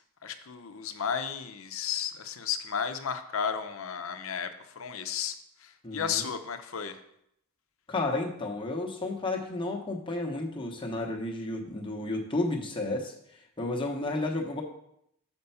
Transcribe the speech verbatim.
Acho que os mais, assim, os que mais marcaram a, a minha época foram esses. E a sua, Uhum. como é que foi? Cara, então, eu sou um cara que não acompanha muito o cenário ali de Yu- do YouTube de C S, mas eu, na realidade eu,